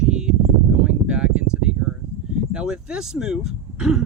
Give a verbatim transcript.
P going back into the earth. Now with this move,